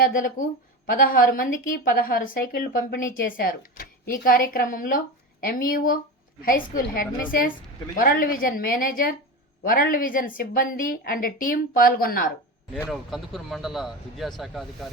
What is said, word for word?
విద్యార్థులకు పదహారు మందికి పదహారు సైకిళ్లు పంపిణీ చేశారు. ఈ కార్యక్రమంలో MEO, high school head Mrs, world vision manager, world vision సిబ్బంది అండ్ టీం పాల్గొన్నారు. నేను కందుకూరు మండల విద్యాశాఖ అధికారి